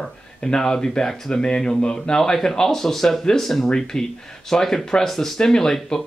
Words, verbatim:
And now I'd be back to the manual mode. Now I can also set this in repeat. So I could press the stimulate